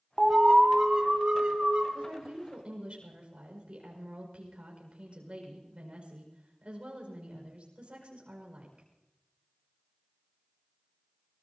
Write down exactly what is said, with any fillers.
Well, there are beautiful English butterflies, the emerald peacock and painted lady, Vanessae, as well as many others. The sexes are alike.